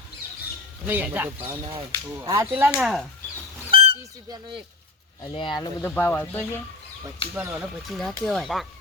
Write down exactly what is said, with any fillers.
લઈ જા આ ચલા ના ત્રીસ રૂપિયા નો એક એટલે આનો બધો ભાવ આવતો છે પચીસ પણ વાળો પચીસ ના કહેવાય